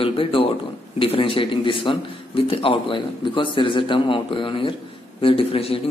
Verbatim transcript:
by dou out one. Differentiating this one with out y one because there is a term out y one here. We are differentiating